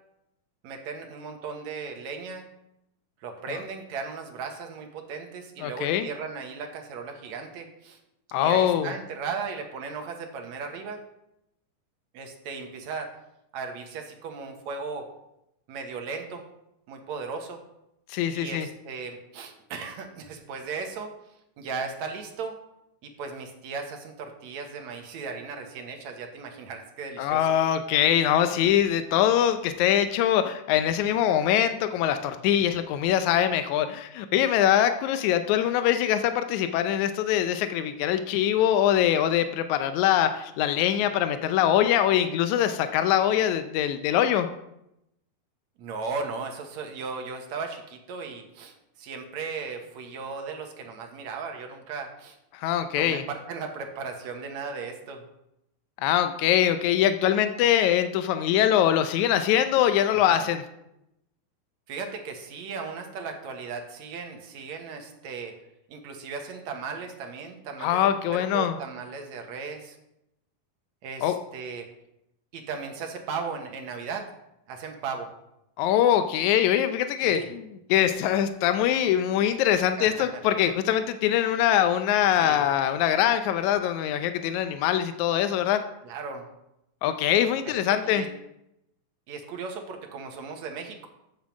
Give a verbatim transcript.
meten un montón de leña, lo prenden, crean unas brasas muy potentes y luego Ok. entierran ahí la cacerola gigante. Y ahí está Oh, enterrada y le ponen hojas de palmera arriba. Este, y empieza a hervirse así como un fuego medio lento, muy poderoso. sí, sí, Y sí. este, después de eso, ya está listo. Y pues mis tías hacen tortillas de maíz y de harina recién hechas, ya te imaginarás qué delicioso. Ah, okey, no, sí, de todo que esté hecho en ese mismo momento, como las tortillas, la comida sabe mejor. Oye, me da curiosidad, ¿tú alguna vez llegaste a participar en esto de de sacrificar el chivo o de o de preparar la la leña para meter la olla o incluso de sacar la olla de del del hoyo? No, no, eso soy yo yo estaba chiquito y siempre fui yo de los que nomás miraba, yo nunca Ah, tomé okey. parte en la preparación de nada de esto. Ah, okey, okey, ¿y actualmente en tu familia lo lo siguen haciendo o ya no lo hacen? Fíjate que sí, aún hasta la actualidad siguen siguen, este, inclusive hacen tamales también, tamales de Ah, qué puerco, bueno. tamales de res, Oh. este, y también se hace pavo en en Navidad, hacen pavo. Oh, okey. Oye, fíjate Sí. que que está está muy muy interesante esto, porque justamente tienen una Sí, una una granja, ¿verdad? Donde me imagino que tienen animales y todo eso, ¿verdad? claro. Okey, muy Este, y es interesante. y es curioso porque como somos de México,